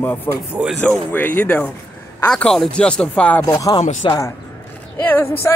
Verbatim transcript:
Motherfucker, before it's over with, you know. I call it justifiable homicide. Yeah, that's what I'm saying.